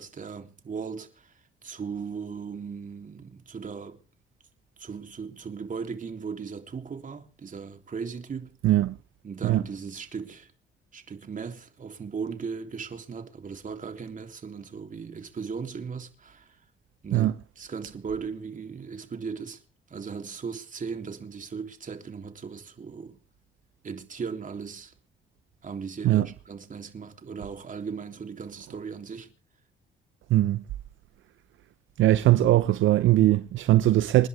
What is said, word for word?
der Walt zu, zu der, zu, zu, zum Gebäude ging, wo dieser Tuco war, dieser Crazy-Typ. Ja. Und dann ja. dieses Stück, Stück Meth auf den Boden ge, geschossen hat. Aber das war gar kein Meth, sondern so wie Explosions irgendwas. Und dann ja. das ganze Gebäude irgendwie explodiert ist. Also halt so Szenen, dass man sich so wirklich Zeit genommen hat, sowas zu editieren und alles. Haben die Serien ja. schon ganz nice gemacht. Oder auch allgemein so die ganze Story an sich. Hm. Ja, ich fand's auch. Es war irgendwie, ich fand so das Setting